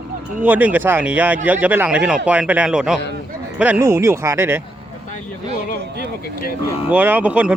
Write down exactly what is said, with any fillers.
งวดหนึ่งกระซ่างนี่อย่าอย่าอย่าไปหลังเลยพี่น้องปล่อยมันไปแลนโหลดเนาะไม่ได้หนูนิ้วขาดได้เลยบัวแล้วบางคน